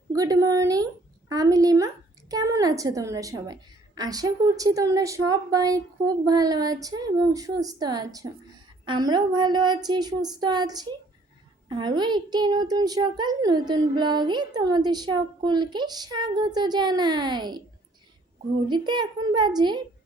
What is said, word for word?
Good morning, আমি lima. কেমন আছো তোমরা সবাই? আশা করছি তোমরা সবাই খুব ভালো আছো এবং সুস্থ আছো। আমরাও ভালো আছি, সুস্থ আছি। আরও একটি নতুন সকাল, নতুন ব্লগে তোমাদের সকলকে স্বাগত জানাই। ঘড়িতে এখন বাজে